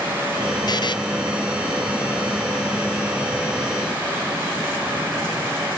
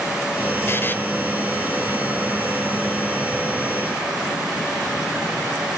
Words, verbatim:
(no speech)